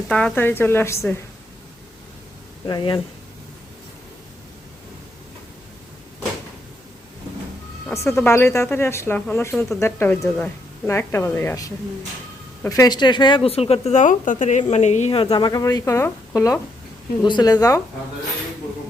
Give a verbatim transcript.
তাড়াতাড়ি চলে আসছে রায়ান। আজকে তো ভালোই তাড়াতাড়ি আসলাম, আমার সময় তো দেড়টা বেজে যায় না একটা বাজে আসে। ফ্রেশ ট্রেশ হয়ে গোসল করতে যাও তাড়াতাড়ি, মানে ই জামা কাপড় ই করো খোলো, গোসলে যাও।